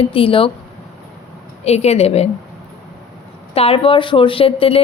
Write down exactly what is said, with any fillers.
তিলক এঁকে দেবেন। তারপর সর্ষের তেলে